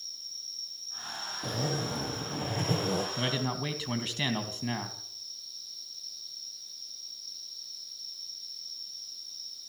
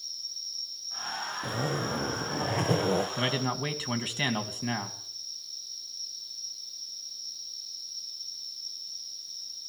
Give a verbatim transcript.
But I did not wait to understand all this now.